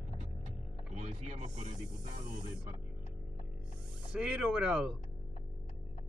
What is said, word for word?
Como decíamos con el diputado del partido. Cero grados.